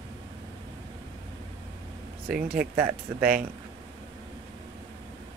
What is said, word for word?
So you can take that to the bank.